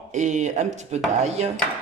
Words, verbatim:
et un petit peu d'ail.